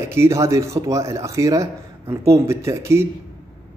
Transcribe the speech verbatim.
أكيد هذه الخطوة الأخيرة نقوم بالتأكيد